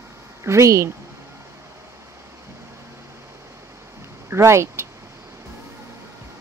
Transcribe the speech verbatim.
read, write.